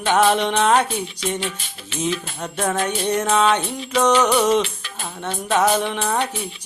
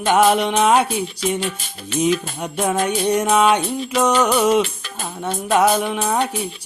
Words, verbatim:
ఆనందాలు నాకిచ్చెను నీ ప్రార్థనయే నా ఇంట్లో ఆనందాలు నాకిచ్చెను.